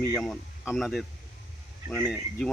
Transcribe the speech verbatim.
যেমন আপনাদের মানে জীবন